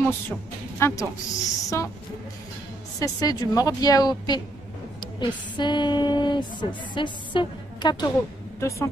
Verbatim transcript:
Émotion intense. C C du Morbier A O P. Et c'est quatorze euros deux cent